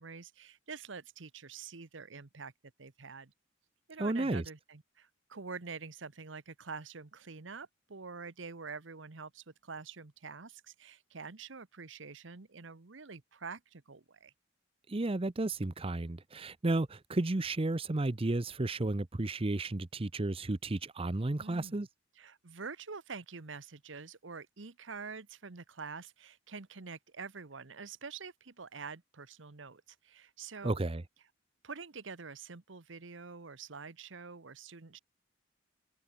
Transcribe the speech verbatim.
raise. This lets teachers see their impact that they've had. You know, Oh, and nice. another thing, coordinating something like a classroom cleanup or a day where everyone helps with classroom tasks can show appreciation in a really practical way. Yeah, that does seem kind. Now, could you share some ideas for showing appreciation to teachers who teach online Mm. classes? Virtual thank you messages or e cards from the class can connect everyone, especially if people add personal notes. So, Okay. putting together a simple video or slideshow where students